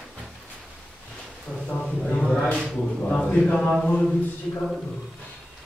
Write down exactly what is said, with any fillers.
Tak tam ty kanál mohly být tři krát.